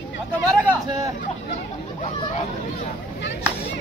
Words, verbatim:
मारेगा